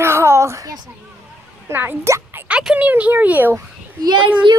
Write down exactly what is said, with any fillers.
Oh. Yes, I am. No, I couldn't even hear you. Yes, you.